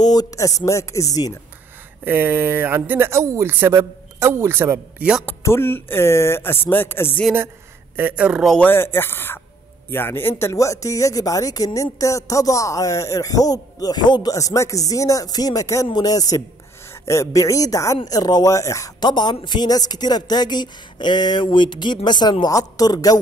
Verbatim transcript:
موت أسماك الزينة. آه عندنا أول سبب أول سبب يقتل آه أسماك الزينة آه الروائح. يعني أنت الوقت يجب عليك أن أنت تضع آه حوض حوض أسماك الزينة في مكان مناسب آه بعيد عن الروائح. طبعا في ناس كتيرة بتاجي آه وتجيب مثلا معطر جو